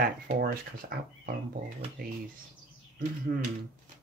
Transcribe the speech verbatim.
back for us because I fumble with these. Mm-hmm.